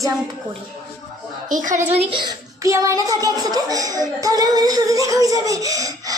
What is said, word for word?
Jump করি। এইখানে যদি প্রিয়া মাইনা থাকে একসাথে তাহলে আমাদের সাথে দেখা হয়ে যাবে।